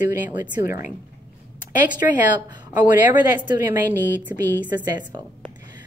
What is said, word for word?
student with tutoring, extra help, or whatever that student may need to be successful.